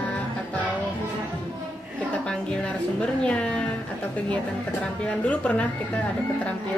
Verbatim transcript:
atau kita panggil narasumbernya atau kegiatan keterampilan. Dulu pernah kita ada keterampilan